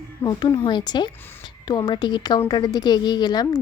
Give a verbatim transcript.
নতুন হয়েছে। তো আমরা টিকিট কাউন্টারের দিকে এগিয়ে গেলাম।